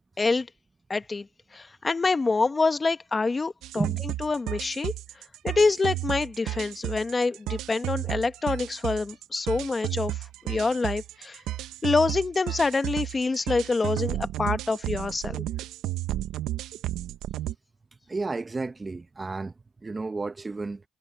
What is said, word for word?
yelled at it. And my mom was like, "Are you talking to a machine?" It is like my defense when I depend on electronics for so much of your life. Losing them suddenly feels like losing a part of yourself. Yeah, exactly. And you know what's even